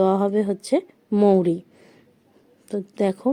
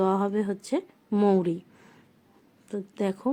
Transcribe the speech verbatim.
দেওয়া হবে হচ্ছে মৌরি। তো দেখো